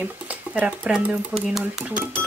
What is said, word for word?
rapprendere un pochino il tutto.